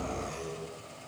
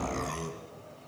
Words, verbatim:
(no speech)